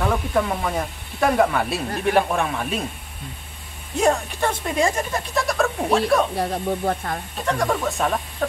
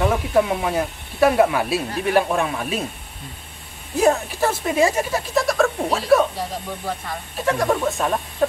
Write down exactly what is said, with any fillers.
Kalau kita mamanya, kita nggak maling, dibilang orang maling, hmm. ya kita harus pede aja, kita kita nggak berbuat kok. Nggak berbuat salah. Kita nggak berbuat salah.